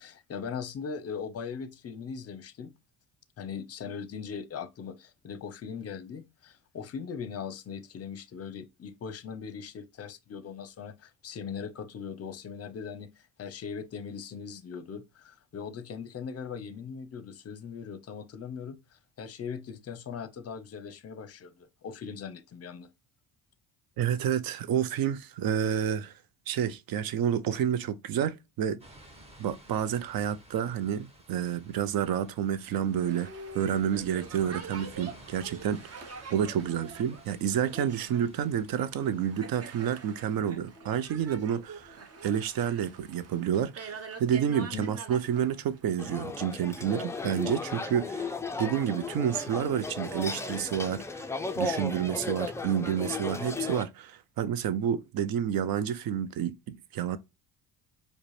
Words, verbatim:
Ya ben aslında e, o Bay Evet filmini izlemiştim. Hani sen öyle deyince aklıma direkt o film geldi. O film de beni aslında etkilemişti. Böyle ilk başından beri işleri ters gidiyordu. Ondan sonra bir seminere katılıyordu. O seminerde de hani her şeye evet demelisiniz diyordu. Ve o da kendi kendine galiba yemin mi ediyordu, söz mü veriyor tam hatırlamıyorum. Her şeye evet dedikten sonra hayatta daha güzelleşmeye başlıyordu. O film zannettim bir anda. Evet evet o film eee, şey gerçekten o, o film de çok güzel ve ba- bazen hayatta hani eee, biraz daha rahat olmayı falan böyle öğrenmemiz gerektiğini öğreten bir film. Gerçekten o da çok güzel bir film. Ya izlerken düşündürten ve bir taraftan da güldürten filmler mükemmel oluyor. Aynı şekilde bunu eleştirel de yap- yapabiliyorlar. Pero de Ve los que dediğim gibi no, Kemal Sunal filmlerine çok benziyor Jim Carrey filmleri bence. Çünkü dediğim gibi tüm unsurlar var içinde. Eleştirisi var, Vamos con, con düşündürmesi var, esta. güldürmesi var, hepsi var. Bak mesela bu dediğim yalancı filmde yalan